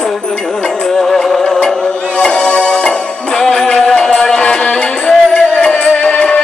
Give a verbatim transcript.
(no speech)